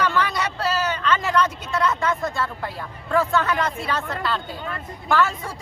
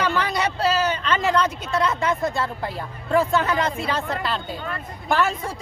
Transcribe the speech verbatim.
मांग है अन्य राज्य की तरह दस हजार रुपया प्रोत्साहन राशि राज्य सरकार दे। पाँच सौ